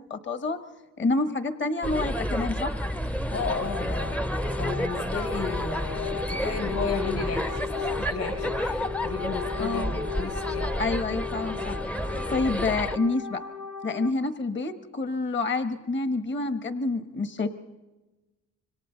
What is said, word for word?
تبقى طازة، انما في حاجات تانية هو هيبقى تمام صح؟ ايوه ايوه فعلا صح. طيب النيش بقى، لان هنا في البيت كله قاعد يقنعني بيه وانا بجد مش شايفه